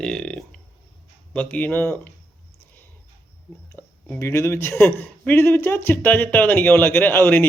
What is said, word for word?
ਤੇ ਬਾਕੀ ਨਾ ਵੀਡੀਓ ਦੇ ਵਿੱਚ ਵੀਡੀਓ ਦੇ ਵਿੱਚ ਆ ਚਿੱਟਾ ਚਿੱਟਾ ਪਤਾ ਨਹੀਂ ਕਿਉਂ ਲੱਗ ਰਿਹਾ ਔਰ ਨਹੀਂ